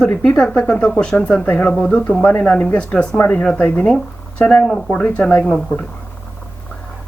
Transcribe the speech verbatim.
Repeat ಆಗ್ತಕ್ಕಂಥ questions ಅಂತ ಹೇಳ್ಬೋದು. ತುಂಬಾ ನಾನು ನಿಮಗೆ ಸ್ಟ್ರೆಸ್ ಮಾಡಿ ಹೇಳ್ತಾ ಇದ್ದೀನಿ. ಚೆನ್ನಾಗಿ ನೋಡ್ಕೊಡ್ರಿ ಚೆನ್ನಾಗಿ ನೋಡ್ಕೊಡ್ರಿ